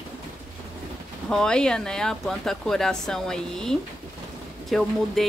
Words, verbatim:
Roia, né, a planta coração aí, que eu mudei